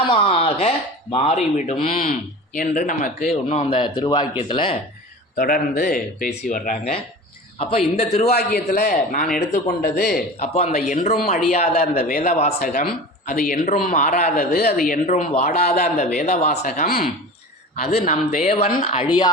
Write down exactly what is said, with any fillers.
மாறிவிடும் என்று நமக்கு இன்னும் அந்த திருவாக்கியத்தில் தொடர்ந்து பேசி வர்றாங்க. அப்போ இந்த திருவாக்கியத்தில் நான் எடுத்துக்கொண்டது, அப்போ அந்த என்றும் அழியாத அந்த வேத வாசகம், அது என்றும் மாறாதது, அது என்றும் வாடாத அந்த வேத வாசகம், அது நம் தேவன் அழியா